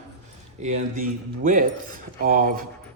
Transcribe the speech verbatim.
And the width of